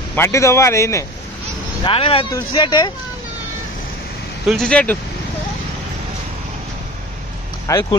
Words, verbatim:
మట్టి తవ్వాలి ఈయనే కానీ మరి తులసి చెట్టు తులసి చెట్టు అది